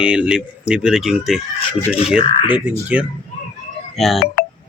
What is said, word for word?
leveraging to leveraging gear leveraging gear yan